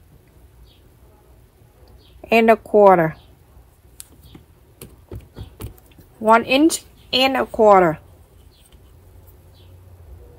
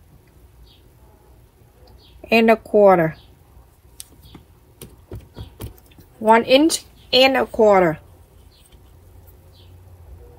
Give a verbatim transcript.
and a quarter, one inch and a quarter,